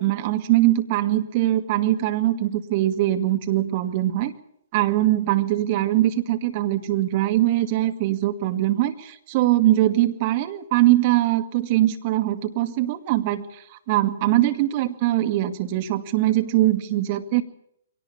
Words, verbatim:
মানে অনেক সময় কিন্তু পানিতে পানির কারণেও কিন্তু ফেইসে এবং চুলে প্রবলেম হয়। আয়রন পানিতে যদি আয়রন বেশি থাকে তাহলে চুল ড্রাই হয়ে যায়, ফেইসেও প্রবলেম হয়। সো যদি পারেন পানিটা তো চেঞ্জ করা হয়তো পসিবল না। বাট আম আমাদের কিন্তু একটা ইয়ে আছে যে সবসময় যে চুল ভিজাতে